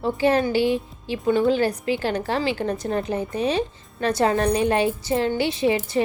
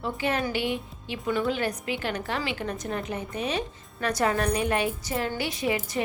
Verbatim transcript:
Okay అండి, ఈ పునుగుల recipe కనుక మీకు నచ్చినట్లయితే నా ఛానల్ని లైక్ చేయండి, షేర్ చేయండి.